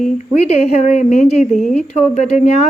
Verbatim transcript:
ဝိတေဟရိမင်းကြီးသည်ထိုပတ္တများ